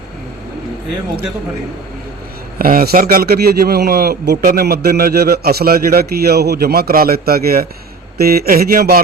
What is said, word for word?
ਇਹ ਮੋਗੇ ਤੋਂ ਫੜੀ। ਸਰ ਗੱਲ ਕਰੀਏ ਜਿਵੇਂ ਹੁਣ ਵੋਟਾਂ ਦੇ ਮੱਦੇਨਜ਼ਰ ਅਸਲਾ ਜਿਹੜਾ ਕੀ ਆ ਉਹ ਜਮ੍ਹਾਂ ਕਰਾ ਲਿੱਤਾ ਗਿਆ ਤੇ ਇਹੋ ਜਿਹੀਆਂ